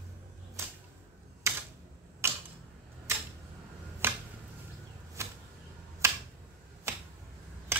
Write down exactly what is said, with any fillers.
(no speech)